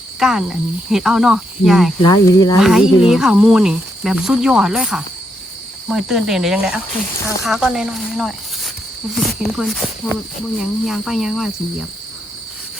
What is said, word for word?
ก้านอันเห็ดเอาเนาะยายร้ายอีลีร้ายอีลีค่ะมูนี่แบบสุดยอดเลยค่ะมวยตื่นเต้นได้ยังไงอ่ะทางขาก่อนหน่อยหน่อยเห็นเพื่อนบนยังยางไปยางว่าสีเหยียบ